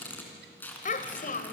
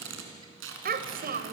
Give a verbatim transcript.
Action.